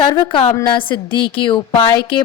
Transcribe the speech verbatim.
सर्व कामना सिद्धि के उपाय के